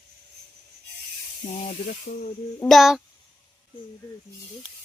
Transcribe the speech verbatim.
അതിലൊക്കെ ഒരു